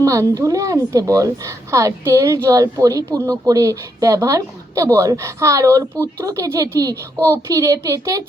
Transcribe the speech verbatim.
মান তুলে আনতে বল, আর তেল জল পরিপূর্ণ করে ব্যবহার করতে বল, আর ওর পুত্রকে যেটি ও ফিরে পেতে